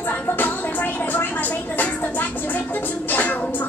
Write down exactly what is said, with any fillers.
Time for all that right, that right, my latest is the back to it, the two down.